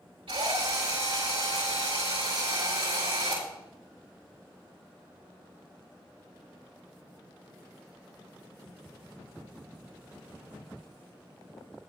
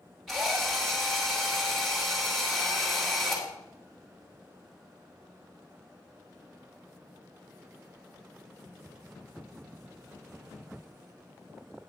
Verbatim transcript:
(no speech)